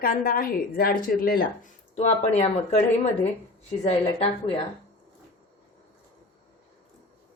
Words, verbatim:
कांदा आहे जाड चिरलेला, तो आपण या कढईमध्ये शिजायला टाकूया.